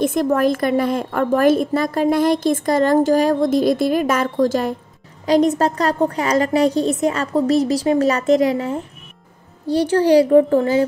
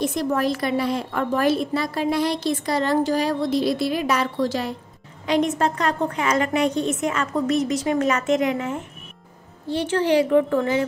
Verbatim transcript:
इसे बॉईल करना है और बॉईल इतना करना है कि इसका रंग जो है वो धीरे धीरे डार्क हो जाए। एंड इस बात का आपको ख्याल रखना है कि इसे आपको बीच बीच में मिलाते रहना है। ये जो हेयर ग्रोथ टोनर है